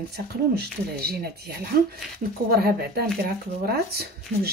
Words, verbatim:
نتقلو نشدو العجينه ديالها، نكورها بعدا نديرها كببرات.